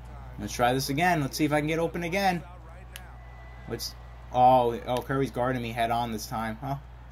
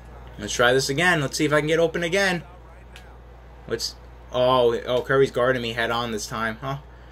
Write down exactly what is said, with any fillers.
Let's try this again. Let's see if I can get open again. What's... Oh, oh, Curry's guarding me head on this time, huh?